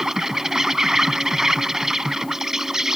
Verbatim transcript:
(no speech)